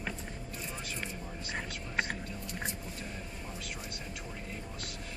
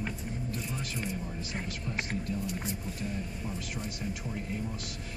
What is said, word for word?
With DeVasio, Abe artists Elvis Presley, Dylan, The Grateful Dead, Barbra Streisand, Tori Amos,